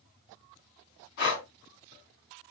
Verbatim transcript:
(no speech)